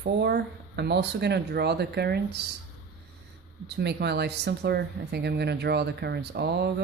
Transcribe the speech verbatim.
four. I'm also gonna draw the currents to make my life simpler. I think I'm gonna draw the currents all going